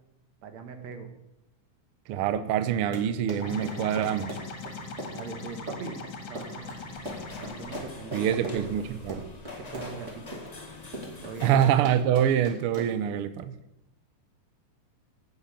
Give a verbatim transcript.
para allá me pego. Claro, parce, me avisa y de uno cuadramos. Vale, pues, papi. Cuídese, pues, mucho. Todo bien, todo bien, hágale, parce.